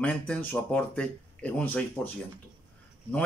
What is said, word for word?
aumenten su aporte en un seis por ciento.